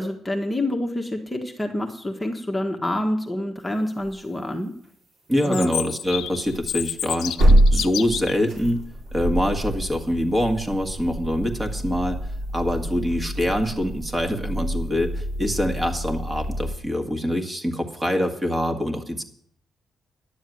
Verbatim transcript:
Also, deine nebenberufliche Tätigkeit machst du fängst du dann abends um dreiundzwanzig Uhr an? Ja, genau, das, äh, passiert tatsächlich gar nicht so selten. Äh, mal schaffe ich's auch irgendwie morgens schon was zu machen oder mittags mal, aber so die Sternstundenzeit, wenn man so will, ist dann erst am Abend dafür, wo ich dann richtig den Kopf frei dafür habe und auch die